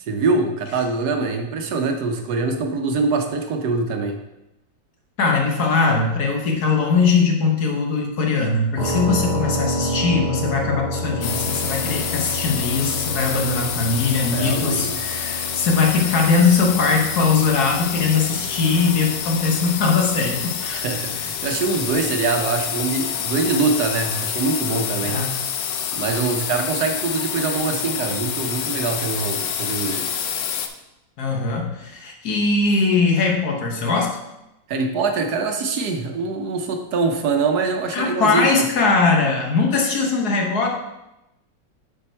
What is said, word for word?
Você viu o catálogo do Dorama? É impressionante, os coreanos estão produzindo bastante conteúdo também. Cara, me falaram pra eu ficar longe de conteúdo coreano, porque se você começar a assistir, você vai acabar com a sua vida. Você vai querer ficar assistindo isso, você vai abandonar a família, amigos, você vai ficar dentro do seu quarto clausurado, querendo assistir e ver o que acontece no final da série. Eu achei uns dois seriados, eu acho, um de, dois de luta, né? Achei muito bom também. Mas os caras conseguem produzir coisa boa assim, cara. Muito, muito legal ter o conteúdo deles. Aham. E Harry Potter, você gosta? Harry Potter, cara, eu assisti. Eu não, não sou tão fã, não, mas eu achei legalzinho. Rapaz, cara, nunca assistiu o filme da Harry Potter?